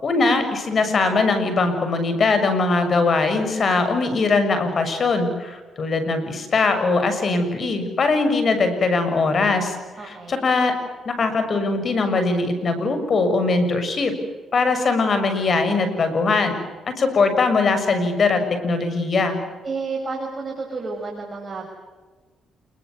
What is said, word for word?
Una, isinasama ng ibang komunidad ang mga gawain sa umiiral na okasyon tulad ng pista o assembly para hindi nadagdagang oras. Okay. Tsaka nakakatulong din ang maliliit na grupo o mentorship para sa mga mahiyain at baguhan at suporta mula sa leader at teknolohiya. Eh, paano po natutulungan ng mga